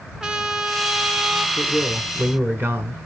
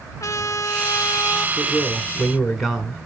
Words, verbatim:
It will when you are gone.